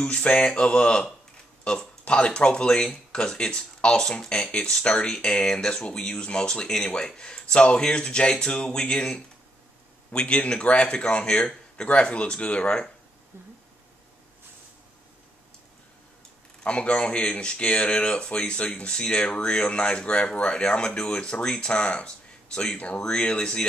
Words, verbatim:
huge fan of uh of polypropylene because it's awesome and it's sturdy, and that's what we use mostly anyway. So here's the J two. We getting we getting the graphic on here. The graphic looks good, right? Mm-hmm. I'm gonna go ahead and scale that up for you so you can see that real nice graphic right there. I'm gonna do it three times so you can really see that.